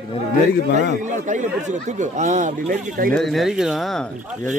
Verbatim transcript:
நெருக்கிப்பா கையில பிடிச்சு தூக்கு. ஆ அப்படி நெருக்கி கையில நெருக்கிடும்.